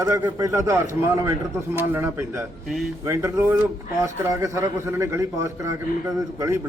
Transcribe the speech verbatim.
ਕਿ ਪਹਿਲਾਂ ਆਧਾਰ ਸਮਾਨ ਵੈਂਡਰ ਤੋਂ ਸਮਾਨ ਲੈਣਾ ਪੈਂਦਾ, ਵੈਂਡਰ ਤੋਂ ਪਾਸ ਕਰਾ ਕੇ ਸਾਰਾ ਕੁਝ ਇਹਨਾਂ ਨੇ ਗਲੀ ਪਾਸ ਕਰਾ ਕੇ ਮੈਨੂੰ ਕਹਿੰਦੇ ਗਲੀ